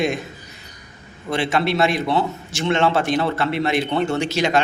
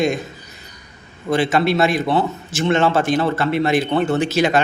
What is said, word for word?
ஒரு கம்பி மாதிரி இருக்கும். ஜிம்லலாம் பார்த்தீங்கன்னா ஒரு கம்பி மாதிரி இருக்கும். இது வந்து கீழே